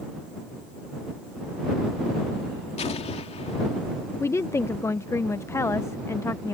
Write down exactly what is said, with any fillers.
We did think of going to Greenwich Palace and talking